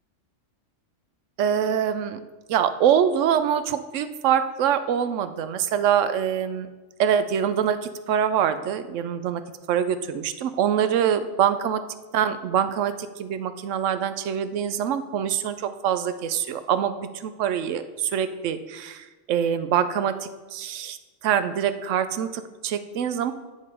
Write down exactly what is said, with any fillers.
Emm, ya, oldu ama çok büyük farklar olmadı. Mesela, emm, evet, yanımda nakit para vardı. Yanımda nakit para götürmüştüm. Onları bankamatikten bankamatik gibi makinalardan çevirdiğin zaman komisyon çok fazla kesiyor ama bütün parayı sürekli, eee, bankamatikten direkt kartını takıp çektiğin zaman